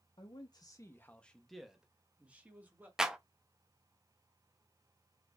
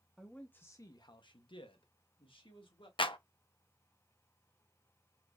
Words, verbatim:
I went to see how she did, and she was well...